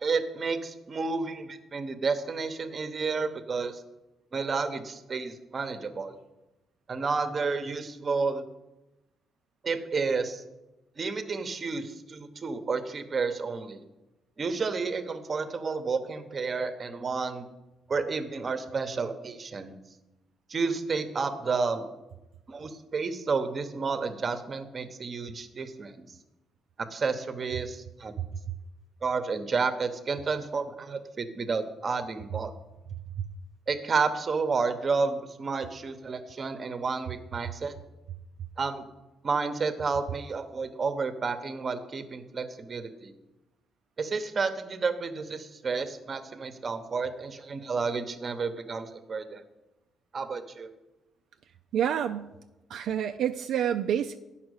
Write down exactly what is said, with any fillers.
It makes moving between the destination easier because my luggage stays manageable. Another useful tip is limiting shoes to two or three pairs only. Usually a comfortable walking pair and one for evening or special occasions. Shoes take up the most space, so this small adjustment makes a huge difference. Accessories, um, scarves, and jackets can transform outfit without adding bulk. A capsule wardrobe, smart shoe selection, and one week mindset. Um, Mindset help me avoid overpacking while keeping flexibility. It's a strategy that reduces stress, maximizes comfort, ensuring the luggage never becomes a burden. How about you? Yeah, it's a basic